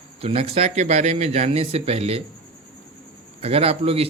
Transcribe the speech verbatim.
तो नक्शा के बारे में जानने से पहले अगर आप लोग इस